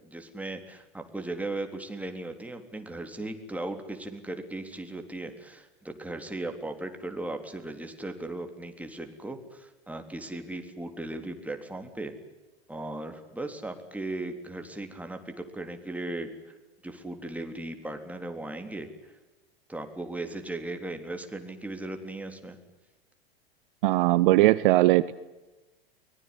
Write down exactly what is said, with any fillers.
जिसमें आपको जगह वगैरह कुछ नहीं लेनी होती है, अपने घर से ही क्लाउड किचन करके एक चीज होती है। तो घर से ही आप ऑपरेट कर लो, आप सिर्फ रजिस्टर करो अपनी किचन को अ, किसी भी फूड डिलीवरी प्लेटफॉर्म पे, और बस आपके घर से ही खाना पिकअप करने के लिए जो फूड डिलीवरी पार्टनर है वो आएंगे। तो आपको कोई ऐसे जगह का इन्वेस्ट करने की भी जरूरत नहीं है उसमें। हाँ, बढ़िया ख्याल है।